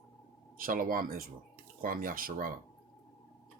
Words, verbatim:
Shalom Israel. Kwam Yasharallah.